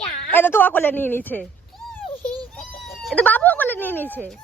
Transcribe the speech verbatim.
এটা তো কোলে নিয়ে নিছে, এটা বাবু কোলে নিয়ে নিছে।